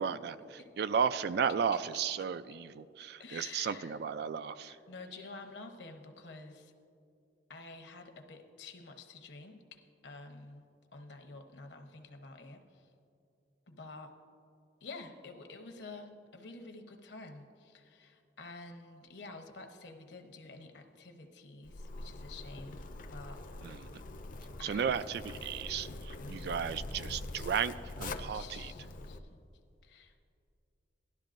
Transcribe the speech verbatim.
about that. You're laughing. That laugh is so evil. There's something about that laugh. No, do you know why I'm laughing? Because I had a bit too much to drink um, on that yacht now that I'm thinking about it. But yeah, it, it was a, a really, really good time. And yeah, I was about to say we didn't do any activities, which is a shame. But so no activities. You guys just drank and partied.